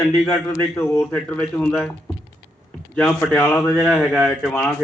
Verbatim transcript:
ਚੰਡੀਗੜ੍ਹ ਦੇ ਇੱਕ ਹੋਰ ਸੈਕਟਰ ਵਿੱਚ ਹੁੰਦਾ ਹੈ, ਜਾਂ ਪਟਿਆਲਾ ਦਾ ਜਿਹੜਾ ਹੈਗਾ ਟਿਵਾਣਾ